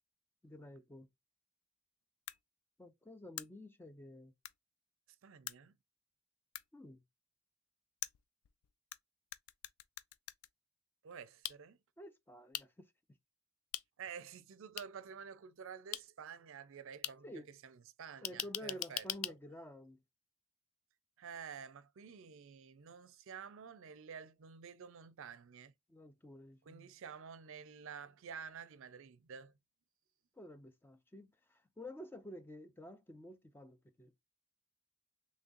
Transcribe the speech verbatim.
greco. Qualcosa mi dice che... Spagna? Mm. Può essere? È Spagna. Eh, Istituto del Patrimonio Culturale di Spagna, direi proprio sì, che siamo in Spagna. Il problema è che la Spagna è grande. Eh, ma qui non siamo nelle... non vedo montagne. L'altura, diciamo. Quindi siamo nella piana di Madrid. Potrebbe starci. Una cosa pure che tra l'altro molti fanno, perché